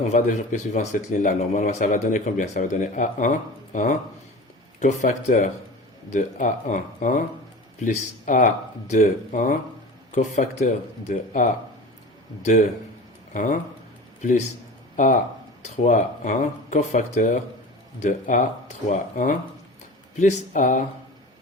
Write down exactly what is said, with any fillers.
On va développer suivant cette ligne-là. Normalement, ça va donner combien? Ça va donner A un, un, cofacteur de A un, un, plus A deux, un, cofacteur de A deux, un, plus A trois, un, cofacteur de A trois, un, plus A